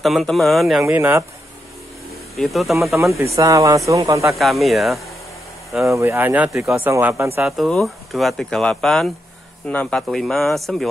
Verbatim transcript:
Teman-teman yang minat itu teman-teman bisa langsung kontak kami ya. W A-nya di nol delapan satu dua tiga delapan enam empat lima sembilan.